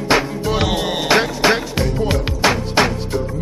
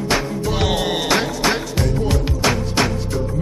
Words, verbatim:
(no speech)